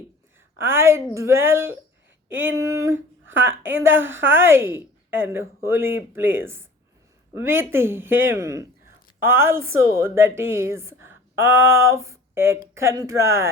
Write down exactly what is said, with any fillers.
I dwell in, in the high and holy place with him also that is of a contrite